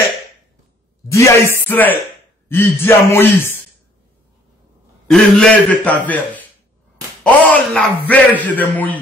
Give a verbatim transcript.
dit à Israël, il dit à Moïse, élève ta verge. Oh, la verge de Moïse.